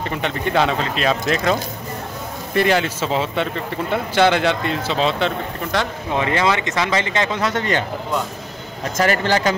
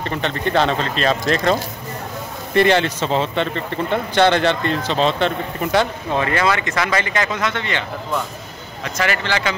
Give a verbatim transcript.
Quintal बिकी। दाना quality आप देख रहे हो तिरयालीस सौ बहत्तर रुपये प्रति कुंटल, चार हज़ार तीन सौ बहत्तर रुपये प्रति कुंटल। और ये हमारे किसान भाई लेके आए कौन सा भैया? अच्छा रेट मिला कम